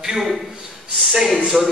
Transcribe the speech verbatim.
più senso